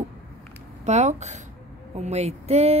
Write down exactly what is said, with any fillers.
bulk om weight this.